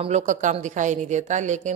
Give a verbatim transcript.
हम लोग का काम दिखाई नहीं देता, लेकिन